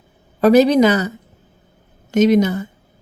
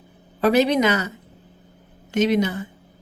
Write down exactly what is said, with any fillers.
Or maybe not. Maybe not.